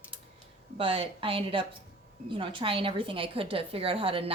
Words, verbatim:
But I ended up, you know, trying everything I could to figure out how to